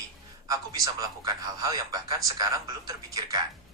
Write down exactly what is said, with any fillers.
Aku bisa melakukan hal-hal yang bahkan sekarang belum terpikirkan.